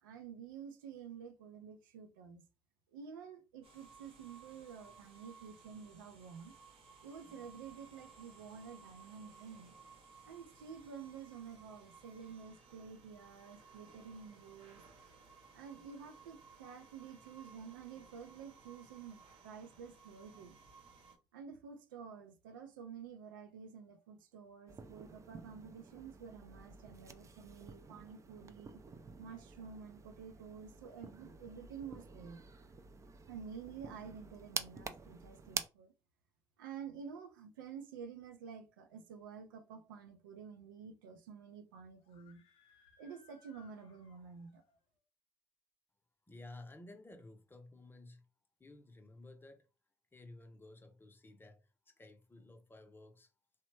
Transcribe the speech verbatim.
and we used to aim like Olympic shooters. Even if it's a simple uh, tiny kitchen we have won, we would celebrate it like we won a diamond ring. And street vendors, oh my god, selling those clay diyas, glittering bowls, and you have to carefully choose one, and it felt like choosing priceless jewelry. And the food stalls, there are so many varieties in the food stores. Golgappa competitions were a must, and there was so many pani puri, mushroom, and potatoes. So every, everything was there. And mainly, I went to the Maina Center Street Food. And you know, friends cheering us like uh, it's a World Cup of Pani Puri when we eat uh, so many Pani Puri. It is such a memorable moment. Yeah, and then the rooftop moments. You remember that everyone goes up to see the sky full of fireworks.